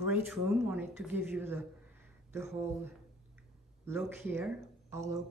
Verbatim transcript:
Great room, wanted to give you the, the whole look here, although